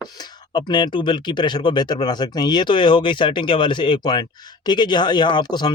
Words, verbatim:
अपने ट्यूबवेल की प्रेशर को बेहतर बना सकते हैं। ये तो ये हो गई सेटिंग के हवाले से एक पॉइंट, ठीक है। जहाँ यहाँ आपको